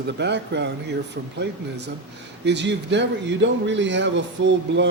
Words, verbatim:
The background here from Platonism is you've never, you don't really have a full-blown